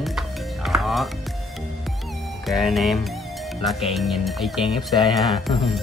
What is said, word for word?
Đó. Ok anh em, La Kèn nhìn y chang ép xê ha.